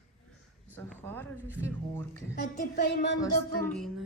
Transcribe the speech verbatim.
Захарові фігурки. А тепер мам допомогти.